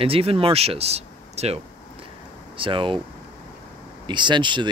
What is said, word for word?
and even Marcia's too. So essentially